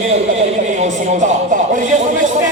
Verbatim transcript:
और